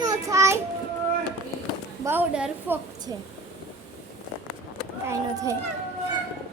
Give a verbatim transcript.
થાય બહુ ડરપોક છે કાંઈ ન થાય